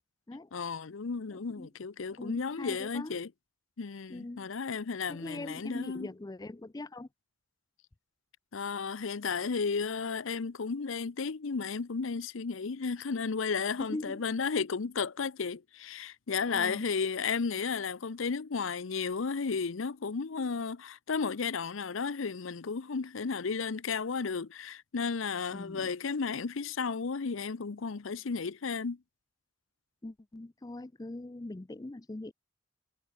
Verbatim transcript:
Đấy. Ờ, đúng rồi, đúng rồi, kiểu kiểu cũng Ôi, giống hay vậy á quá. chị. Ừ, Ừ. hồi đó em phải Thế làm khi mày em mảng đó. em nghỉ việc rồi em có tiếc không? Ờ, hiện tại thì ờ, em cũng đang tiếc nhưng mà em cũng đang suy nghĩ ra có nên quay lại không, tại bên đó thì cũng cực á chị. Giả lại Ờ, thì em nghĩ là làm công ty nước ngoài nhiều á thì nó cũng ờ, tới một giai đoạn nào đó thì mình cũng không thể nào đi lên cao quá được, nên là ừ. về cái mảng phía sau á thì em cũng còn phải suy nghĩ thêm. Ừ. Thôi cứ bình tĩnh mà suy nghĩ.